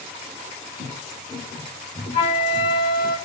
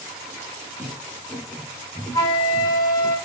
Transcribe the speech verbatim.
(no speech)